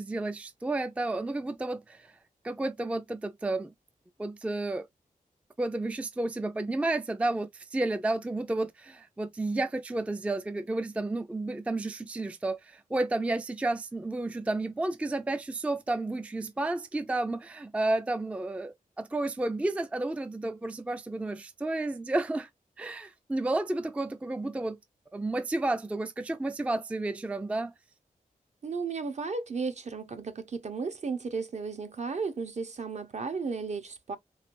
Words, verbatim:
сделать, что это. Ну, как будто вот какой-то вот этот, э, вот, э, какое-то вещество у тебя поднимается, да, вот в теле, да, вот как будто вот вот я хочу это сделать. Как говорится, там, ну, бы там же шутили, что: "Ой, там я сейчас выучу там японский за пять часов, там выучу испанский, там, э, там, э, открою свой бизнес". А на утро ты так просыпаешься, такой думаешь: "Что я сделала?" Не было у тебя такого такой, как будто вот мотивацию, такой скачок мотивации вечером, да? Ну, у меня бывает вечером, когда какие-то мысли интересные возникают, но здесь самое правильное лечь спать